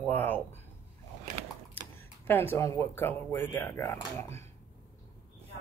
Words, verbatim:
Wow. Depends on what color wig I got on.